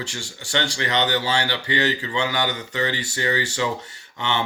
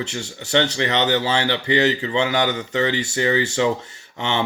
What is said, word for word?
which is essentially how they're lined up here. You could run it out of the thirty series. So um,